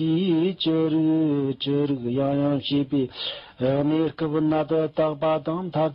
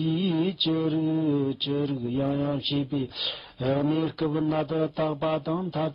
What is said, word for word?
America will not talk about them.